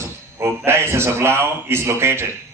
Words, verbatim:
of Diocese of Lao is located.